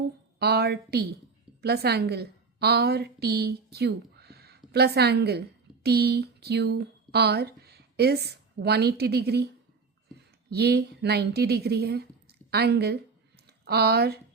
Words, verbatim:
R T plus angle R T Q plus angle T Q R is one eighty degree, ये ninety degree है, angle R